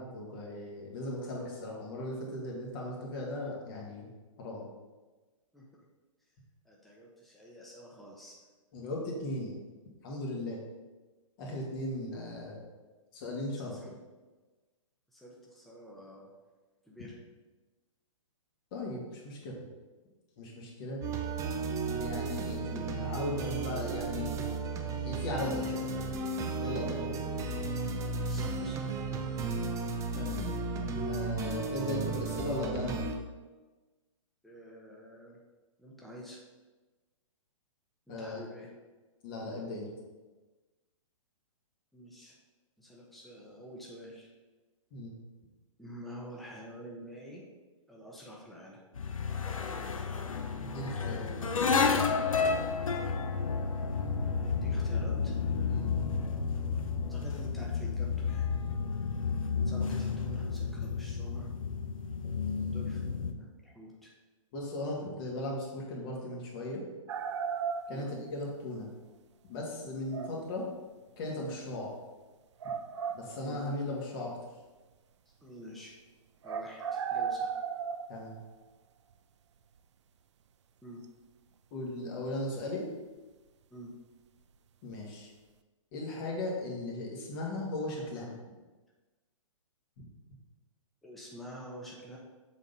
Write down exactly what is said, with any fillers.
ولازم اكسبك الصراحه. المره اللي فاتت اللي انت عملته فيها ده يعني حرام. انت جاوبتش اي اسئله خالص. جاوبت اتنين الحمد لله. اخر اتنين آه، سؤالين شاطر. خسرت خساره كبيره. طيب مش مشكله، مش مشكله يعني. عاوز بقى يعني في على الماتش. يلا. آه، تبدا انت بالاسئله ولا أبدأ أنا؟ آه، اللي انت عايزه. انت حابب آه، ايه؟ لا لا ابدا انت. مش اسالك سؤال- اول سؤال. مم. ما هو الحيوان المائي الاسرع في العالم؟ اديني اختيارات. اديك اختيارات. مم. اعتقد ان انت عارف اجابته يعني. سمكة التونة، سمكة البشرونة، الدولفين، الحوت. بص هو انا كنت بلعب سبورك البارتي من شويه، كانت الاجابه التونه، بس من فتره كانت ابو الشراع، بس انا هميل ابو الشراع اكتر. ماشي. واحد إجابة صح. يعني مم. قول اول انا سؤالي. مم. ماشي. ايه الحاجه اللي اسمها هو شكلها؟ اسمها هو شكلها.